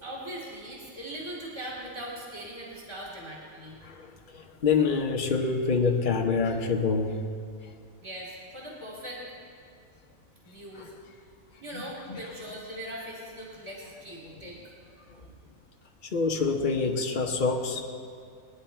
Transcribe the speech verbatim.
Obviously, it's illegal to camp without staring at the stars dramatically. Then uh, should we bring a camera tripod? Yes, for the perfect views, you know, pictures, Rivera faces look less chaotic. So should we bring extra socks?